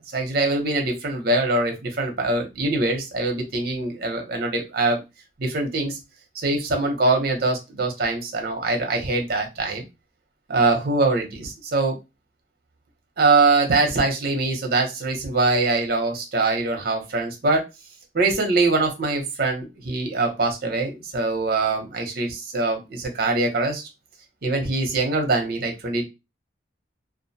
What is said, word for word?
So actually, I will be in a different world or a different uh, universe. I will be thinking, uh, you know, di- uh, different things. So if someone call me at those those times, you know, I I hate that time. Uh, whoever it is. So uh, that's actually me. So that's the reason why I lost. I don't have friends. But recently, one of my friend he uh, passed away. So um, actually, it's uh, it's a cardiac arrest. Even he is younger than me, like twenty.